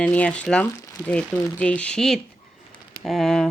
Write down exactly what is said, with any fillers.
নিয়ে আসলাম, যেহেতু যেই শীত